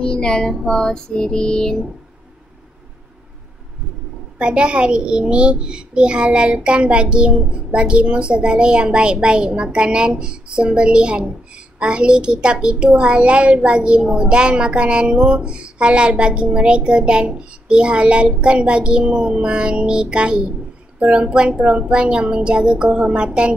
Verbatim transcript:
minal khasirin. Pada hari ini dihalalkan bagi bagimu segala yang baik-baik, makanan sembelihan ahli kitab itu halal bagimu, dan makananmu halal bagi mereka, dan dihalalkan bagimu menikahi perempuan-perempuan yang menjaga kehormatan